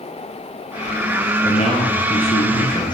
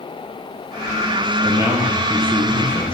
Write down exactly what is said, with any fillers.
Genau, die Zukunft.